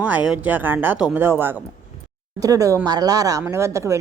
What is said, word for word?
అయోధ్యాకాండ తొమ్మిదవ భాగము. మంత్రుడు మరలా రాముని వద్దకు వెళ్ళి